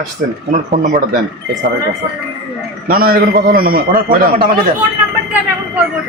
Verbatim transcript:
আসছেন ওনার ফোন নাম্বারটা দেন এই স্যারের কাছে। না না এরকম কথা হলো না, ওনার ফোন নাম্বারটা আমাকে দেন।